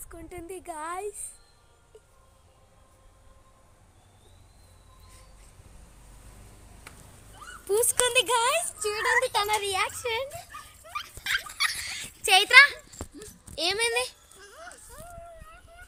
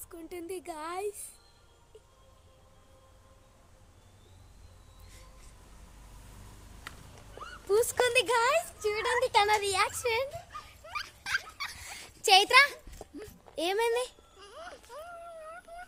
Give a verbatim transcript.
తీసుకుంటుంది guys. పూసుకుంది guys, చూడండి తన రియాక్షన్. చైత్ర ఏమైంది?